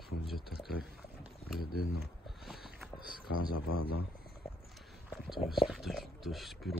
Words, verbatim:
Będzie taka jedyna skaza wada. To jest tutaj dość śpiru.